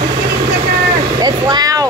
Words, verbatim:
It's loud.